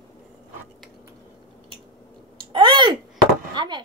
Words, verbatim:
I'm not